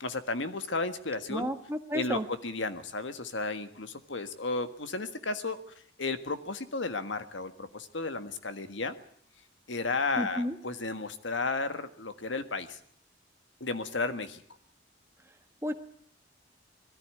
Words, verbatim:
O sea, también buscaba inspiración No, ¿cómo fue en lo eso? cotidiano, ¿sabes? O sea, incluso, pues, o pues, en este caso, el propósito de la marca, o el propósito de la mezcalería era, Ujú. pues, demostrar lo que era el país, demostrar México. Uy.